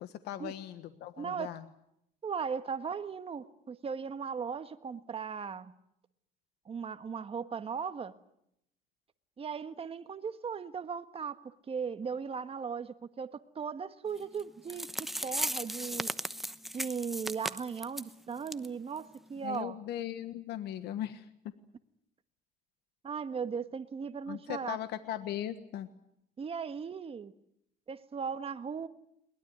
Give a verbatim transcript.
Você estava indo para algum Não, eu, lugar? uai, eu tava indo, porque eu ia numa loja comprar uma, uma roupa nova, e aí não tem nem condições de eu voltar, porque de eu ir lá na loja, porque eu tô toda suja de, de, de terra, de, de arranhão, de sangue. Nossa, que Meu ó. Deus, amiga, mas Ai, meu Deus, tem que rir para não onde você chorar. estava com a cabeça? E aí, pessoal na rua.